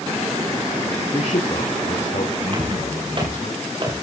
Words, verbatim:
The shipwreck was held immediately after.